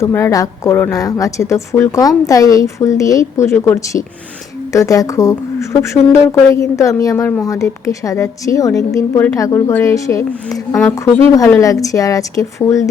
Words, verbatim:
তোমরা রাগ করো না, গাছে তো ফুল কম, তাই এই ফুল দিয়েই পুজো করছি। তো দেখো খুব সুন্দর করে কিন্তু আমি আমার মহাদেবকে সাজাচ্ছি। অনেক দিন পরে ঠাকুর ঘরে এসে আমার খুবই ভালো লাগছে। আর আজকে ফুল